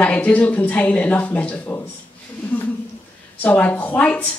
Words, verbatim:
It didn't contain enough metaphors. So I quite